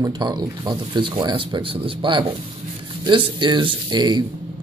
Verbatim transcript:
We're talking about the physical aspects of this Bible. This is a